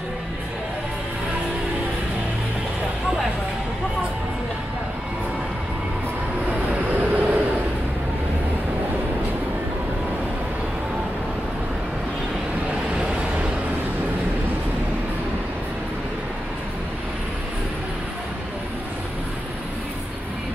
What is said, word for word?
(no speech)